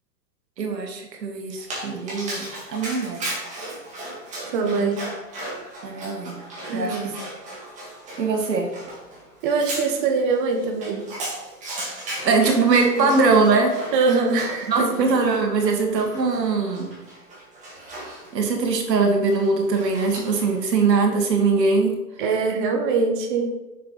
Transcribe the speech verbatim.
Eu acho que eu ia escolher a minha mãe. Sua mãe? A minha mãe. Eu acho. E você? Eu acho que eu escolhi minha mãe também. É tipo meio padrão, né? Uhum. Nossa, pensando na minha mãe, mas ia ser tão com... Ia ser triste pra ela viver no mundo também, né? Tipo assim, sem nada, sem ninguém. É, realmente.